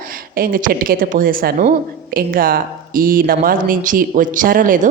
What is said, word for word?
ఇంకా చెట్టుకైతే పోసేసాను. ఇంకా ఈ నమాజ్ నుంచి వచ్చారో లేదో